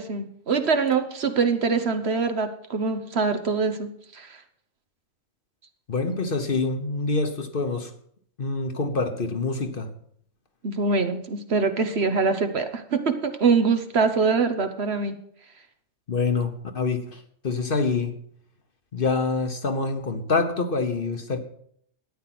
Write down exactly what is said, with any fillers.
sí. Uy, pero no, súper interesante de verdad, como saber todo eso. Bueno, pues así un día estos podemos mm, compartir música. Bueno, espero que sí, ojalá se pueda. Un gustazo de verdad para mí. Bueno, Avi, entonces ahí ya estamos en contacto, ahí está